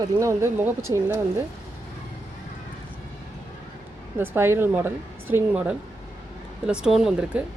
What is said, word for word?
பார்த்திங்கன்னா வந்து முகப்பு செயினில் வந்து இந்த ஸ்பைரல் மாடல், ஸ்ப்ரிங் மாடல், இதில் ஸ்டோன் வந்திருக்கு.